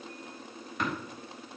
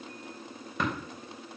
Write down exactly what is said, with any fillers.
(no speech)